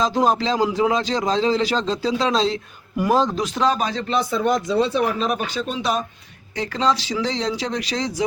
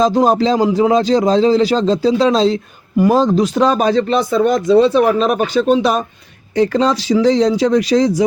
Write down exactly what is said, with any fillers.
त्यातून आपल्या मंत्रिमंडळाचे राजीनामे दिल्याशिवाय गत्यंतर नाही. मग दुसरा भाजपला सर्वात जवळचा वाटणारा पक्ष कोणता? एकनाथ शिंदे यांच्यापेक्षाही जवळ